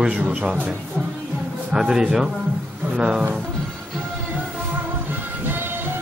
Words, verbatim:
보여주고 저한테 아들이죠? No.